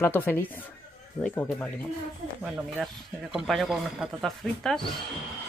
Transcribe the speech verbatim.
plato feliz. Ay, como que mal. Bueno, mirad, me acompaño con unas patatas fritas.